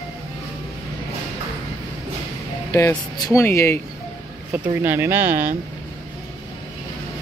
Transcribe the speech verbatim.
That's twenty-eight for three ninety-nine.